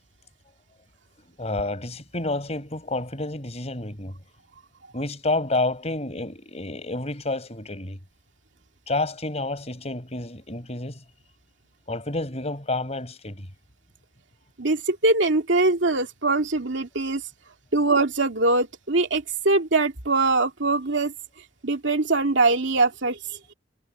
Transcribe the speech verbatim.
Uh, discipline also improve confidence in decision making. We stop doubting e- e- every choice repeatedly. Trust in our system increase, increases. Confidence becomes calm and steady. Discipline encourages the responsibilities towards the growth. We accept that pro- progress depends on daily effects.